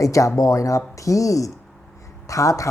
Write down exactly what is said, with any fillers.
ไอ้จ่าบอยนะครับที่ท้าท